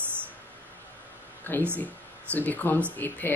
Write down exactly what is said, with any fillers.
Can you see? So it becomes a pair.